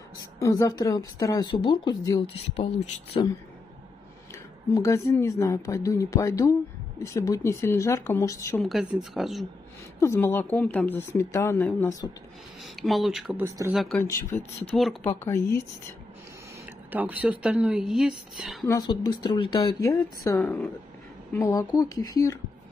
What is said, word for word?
Завтра постараюсь уборку сделать, если получится. В магазин не знаю, пойду, не пойду. Если будет не сильно жарко, может, еще в магазин схожу. Ну, за молоком, там, за сметаной. У нас вот молочка быстро заканчивается. Творог пока есть. Так, все остальное есть. У нас вот быстро улетают яйца, молоко, кефир.